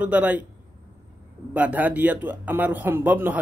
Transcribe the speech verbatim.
দ্বাৰাই বাধা দিয়াটো আমাৰ সম্ভৱ নহয়।